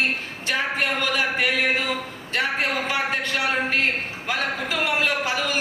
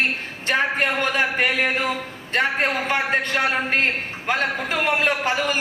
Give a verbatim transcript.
జాతీయ హోదా తేలేదు, జాతీయ ఉపాధ్యక్షులుండి వాళ్ళ కుటుంబంలో పదవులు